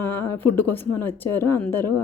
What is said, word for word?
Food కోసం అని వచ్చారు అందరూ.